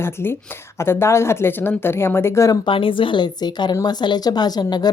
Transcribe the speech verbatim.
घातली. आता डाळ घातल्याच्या नंतर ह्यामध्ये गरम पाणीच घालायचे, कारण मसाल्याच्या भाज्यांना गरम